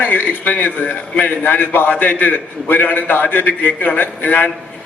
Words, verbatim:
explain ചെയ്തത് ഞാനിപ്പോ ആദ്യമായിട്ട് ഒരാളിന്റെ ആദ്യമായിട്ട് കേൾക്കുകയാണ് ഞാൻ